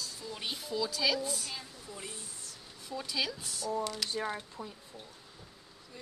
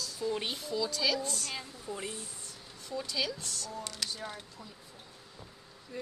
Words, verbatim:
forty four tenths. forty four tenths. Or zero point four.